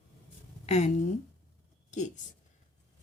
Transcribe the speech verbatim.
and case.